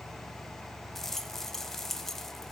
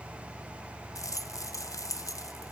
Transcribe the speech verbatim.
(no speech)